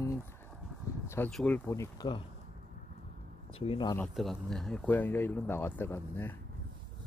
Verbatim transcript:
사축을 보니까 저기는 안 왔다 갔네. 고양이가 일로 나왔다 갔네.